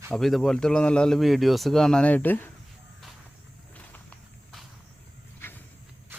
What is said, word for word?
അപ്പോൾ ഇതുപോലത്തെ ഉള്ള നല്ല നല്ല വീഡിയോസ് കാണാനായിട്ട്